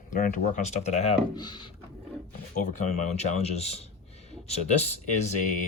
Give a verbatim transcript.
learn to work on stuff that I have, overcoming my own challenges. So this is a